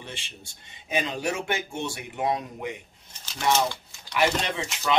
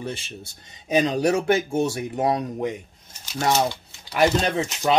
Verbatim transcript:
delicious, and a little bit goes a long way. Now, I've never tried